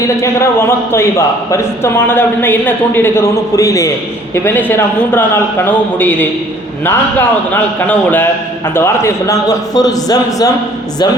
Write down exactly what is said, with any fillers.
இதில் கேட்குறாரு வமத் தைபா, பரிசுத்தமானது அப்படின்னா என்ன தோண்டி எடுக்கிறது ஒன்றும் புரியலையே. இப்போ என்ன செய்யறான், மூன்றாம் நாள் கனவு முடியுது. நான்காவது நாள் கனவுல அந்த வார்த்தையை சொன்னாங்க,